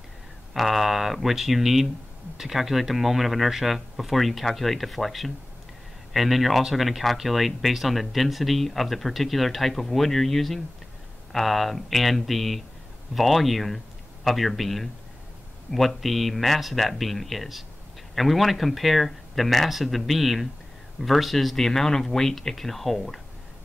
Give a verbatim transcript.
uh, which you need to calculate the moment of inertia before you calculate deflection. And then you're also going to calculate based on the density of the particular type of wood you're using uh, and the volume of your beam, what the mass of that beam is. And we want to compare the mass of the beam versus the amount of weight it can hold.